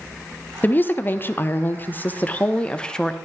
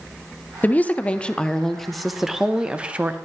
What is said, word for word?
The music of ancient Ireland consisted wholly of short